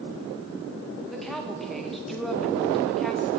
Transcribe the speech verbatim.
The cavalcade drew up in front of the castle.